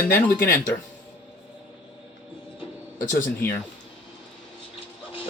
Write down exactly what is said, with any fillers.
And then we can enter. Let's choose in here.